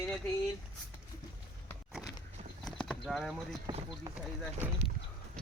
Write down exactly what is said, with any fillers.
देण्यात येईल. जाळ्यामध्ये छोटी साईज आहे.